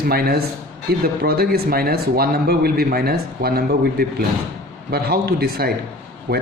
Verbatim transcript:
minus, if the product is minus, one number will be minus, one number will be plus. But how to decide whether